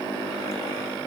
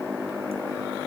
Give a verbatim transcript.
(no speech)